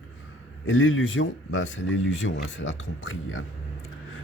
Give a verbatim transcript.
Et l'illusion, ben c'est l'illusion, hein, c'est la tromperie. Hein.